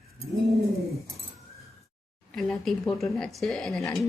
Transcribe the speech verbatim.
எல்லாத்தையும் போட்டுண்டாச்சு. இதை